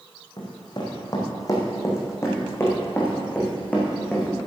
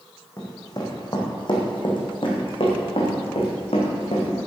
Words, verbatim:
(no speech)